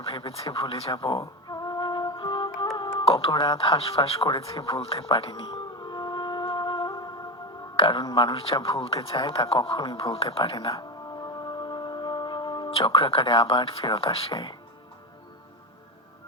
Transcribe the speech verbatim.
ভেবেছি ভুলে যাব, কত রাত হাসফাস করেছি ভুলতে পারিনি। কারণ মানুষ যা ভুলতে চায় তা কখনোই ভুলতে পারে না, চক্রাকারে আবার ফেরত আসে।